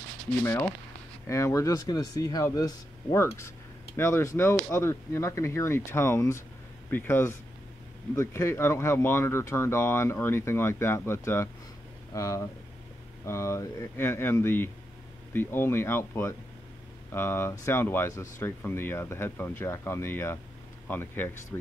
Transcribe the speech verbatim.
email, and we're just going to see how this works. Now there's no other, you're not going to hear any tones because the I don't have monitor turned on or anything like that, but uh, uh, uh, and, and the the only output uh, sound-wise is straight from the uh, the headphone jack on the uh, on the K X three.